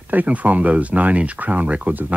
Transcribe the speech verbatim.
taken from those nine-inch Crown records of